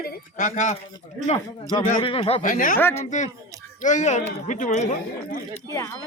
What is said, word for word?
কাকা সব